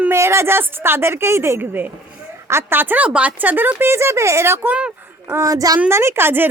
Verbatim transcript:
মেয়েরা জাস্ট তাদেরকেই দেখবে। আর তাছাড়াও বাচ্চাদেরও পেয়ে যাবে এরকম জামদানি কাজের